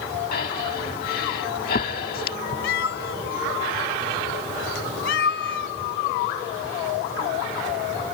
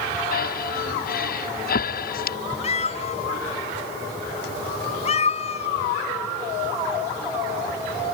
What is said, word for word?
(no speech)